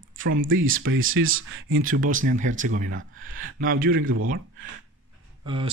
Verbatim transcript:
from these spaces into Bosnia and Herzegovina. Now, during the war, uh,